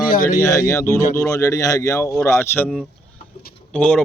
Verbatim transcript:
ਜਿਹੜੀਆਂ ਹੈਗੀਆਂ ਦੂਰੋਂ ਦੂਰੋਂ ਜਿਹੜੀਆਂ ਹੈਗੀਆਂ ਉਹ ਰਾਸ਼ਨ ਹੋਰ